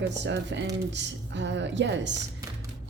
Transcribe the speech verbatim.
stuff. And uh, yes,